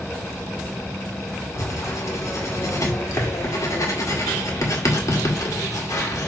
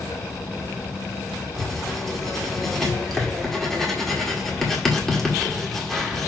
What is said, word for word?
(no speech)